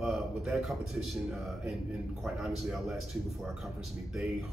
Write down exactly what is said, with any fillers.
Uh, with that competition, uh, and, and quite honestly, our last two before our conference meet, they